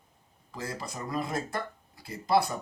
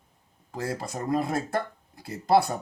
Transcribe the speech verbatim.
puede pasar una recta que pasa